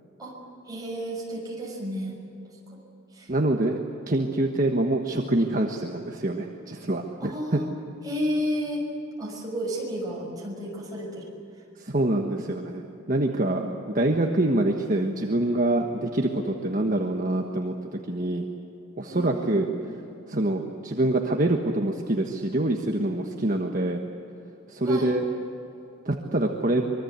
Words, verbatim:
あ、へえ、素敵ですね。確かに。なので、研究テーマも食に関してなんですよね、実は。ああ、へえ。あ、すごい趣味がちゃんと活かされてる。そうなんですよね。何か大学院まで来て自分ができることってなんだろうなって思った時に、おそらくその自分が食べることも好きですし、料理するのも好きなので、それはい。で、だったらこれ